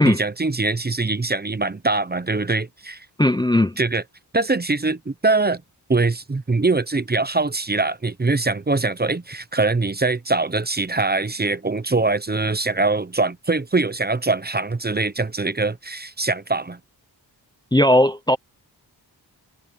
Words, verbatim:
你嗯讲经纪人其实影响力蛮大嘛，对不对？嗯嗯嗯，这个，但是其实那我也是，因为我自己比较好奇啦，你有没有想过想说，哎，可能你在找着其他一些工作，还是想要转，会会有想要转行之类这样子的一个想法吗？有